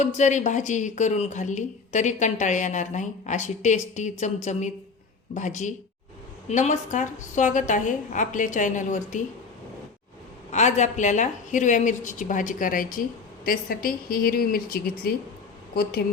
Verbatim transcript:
रोज जरी भाजी करून खाल्ली तरी कंटाळा येणार नाही अशी टेस्टी चमचमीत भाजी। नमस्कार, स्वागत आहे आपल्या चॅनलवरती। आज आपल्याला हिरव्या मिरचीची भाजी करायची। त्यासाठी ही हिरवी मिरची घेतली, कोथिंबीर